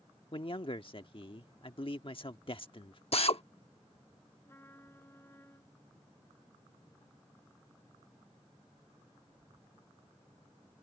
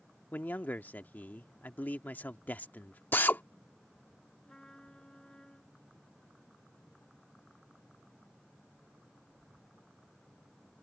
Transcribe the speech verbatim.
When younger, said he, I believed myself destined.